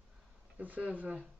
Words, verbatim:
If ever.